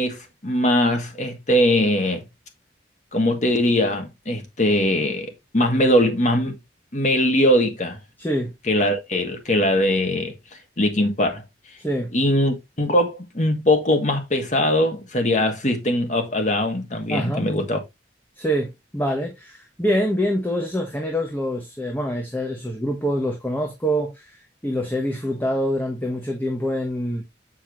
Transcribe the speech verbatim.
más, este, ¿cómo te diría? Este, más, medol- más melódica Sí, que la, el- que la de Linkin Park. sí. Y un, un rock un poco más pesado sería System of a Down también, que Ajá. me gusta. Sí, vale. Bien, bien, todos esos géneros, los, eh, bueno, ese- esos grupos los conozco y los he disfrutado durante mucho tiempo